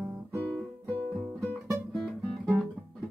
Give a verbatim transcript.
(no speech)